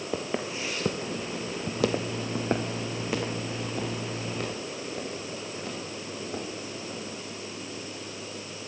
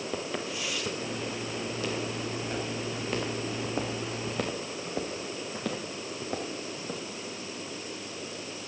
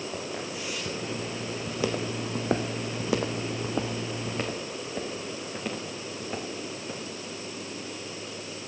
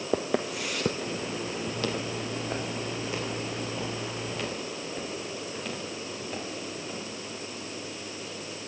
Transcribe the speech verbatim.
(no speech)